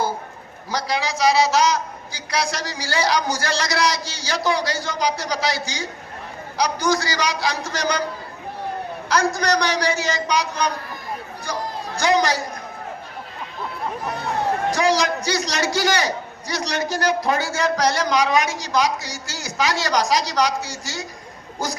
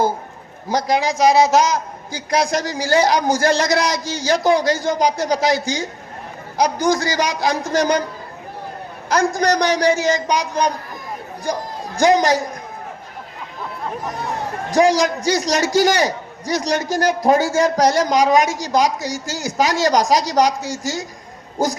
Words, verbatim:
मैं कहना चाह रहा था कि कैसे भी मिले, अब मुझे लग रहा है कि ये तो हो गई जो बातें बताई थी। अब दूसरी बात अंत में मैं अंत में मैं मेरी एक बात जो जो मैं जो लड़, जिस लड़की ने जिस लड़की ने थोड़ी देर पहले मारवाड़ी की बात कही थी, स्थानीय भाषा की बात कही थी, उस